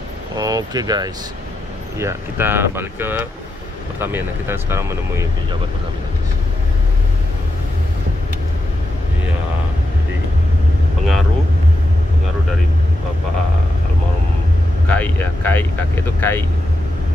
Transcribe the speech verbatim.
Oke guys, ya kita balik ke Pertamina. Kita sekarang menemui pejabat Pertamina. Ya, jadi pengaruh pengaruh dari Bapak almarhum Kai ya, Kai kakek itu Kai